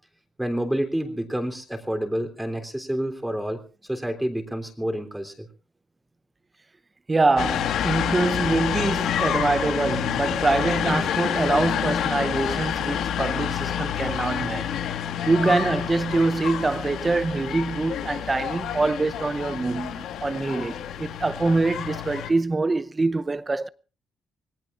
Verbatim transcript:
When mobility becomes affordable and accessible for all, society becomes more inclusive. Yeah, inclusivity is admirable, but private transport allows personalizations which public system cannot match. You can adjust your seat temperature, music route, and timing all based on your mood or need it. It accommodates disabilities more easily to when customers.